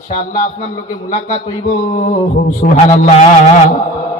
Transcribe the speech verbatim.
ইনশাআল্লাহ আপনার লগে মুলাকাত হইব। সুবহানাল্লাহ।